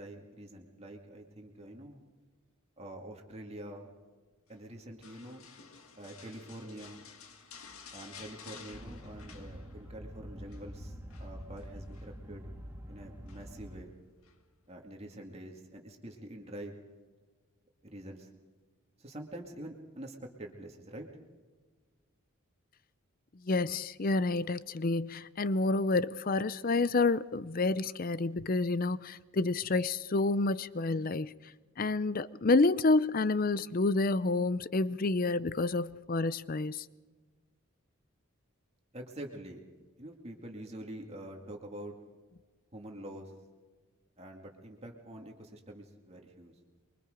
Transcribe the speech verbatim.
like reason, like I think uh, you know uh, Australia, and recently you know uh, California, and California you know and uh, in California jungles uh, fire has been erupted in a massive way uh, in recent days, and especially in dry regions. So sometimes even unexpected places, right? Yes, you're right, actually. And moreover, forest fires are very scary because you know they destroy so much wildlife, and millions of animals lose their homes every year because of forest fires. Exactly. You know, people usually uh, talk about human loss, and but impact on ecosystem is very huge.